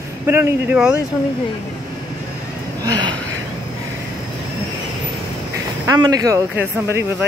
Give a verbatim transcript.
We don't need to do all these funny things. I'm gonna go because somebody would like